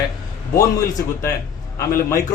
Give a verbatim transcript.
ಬೋನ್ meal ಸಿಗುತ್ತೆ, ಆಮೇಲೆ micro